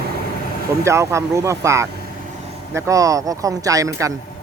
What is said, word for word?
ผมจะเอาความรู้มาฝากแล้วก็ก็ข้องใจเหมือนกัน